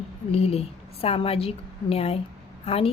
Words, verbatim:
लिहिले. सामाजिक न्याय आणि